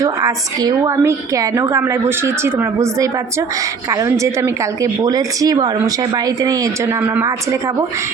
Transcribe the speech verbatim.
তো আজকেও আমি কেন গামলায় বসিয়েছি তোমরা বুঝতেই পারছো, কারণ যেহেতু আমি কালকে বলেছি বড়মশাই বাড়িতে নেই, এর জন্য আমরা মা ছেলে খাবো।